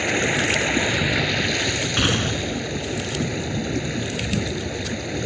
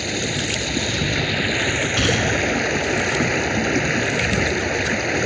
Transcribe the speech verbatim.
(no speech)